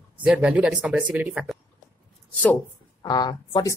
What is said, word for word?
Z value, that is compressibility factor. So uh, for this